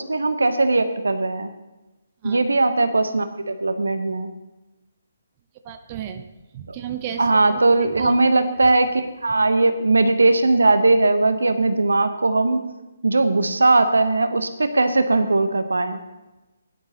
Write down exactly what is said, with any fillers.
उसमें हम कैसे रिएक्ट कर रहे हैं, ये हाँ भी आता है पर्सनालिटी डेवलपमेंट में। ये बात तो है कि हम कैसे हाँ, तो दूसरे को। हमें लगता है कि हाँ ये मेडिटेशन ज़्यादा है वह, कि अपने दिमाग को हम जो गुस्सा आता है उस पे कैसे कंट्रोल कर पाएं।